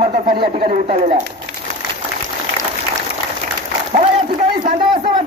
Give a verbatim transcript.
या ठिकाणी उतरलेला मला या ठिकाणी सांगावं असं